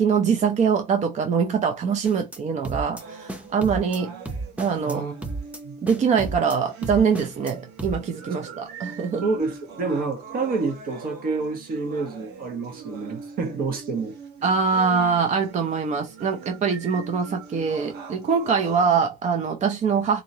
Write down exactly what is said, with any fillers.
の地酒をだとか飲み方を楽しむっていうのがあんまりあのできないから残念ですね。今気づきました。そうですでもなんかタグに行ってお酒美味しいイメージありますよねどうしても。ああ、あると思います。なんかやっぱり地元の酒で、今回はあの私の母